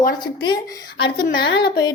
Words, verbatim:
உடச்சிட்டு அடுத்து மேலே போயிட்டு